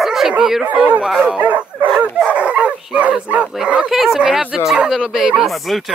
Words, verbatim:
Isn't she beautiful? Wow. She is lovely. Okay, so we have the two little babies.